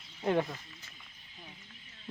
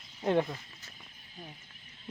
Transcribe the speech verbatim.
এই দেখো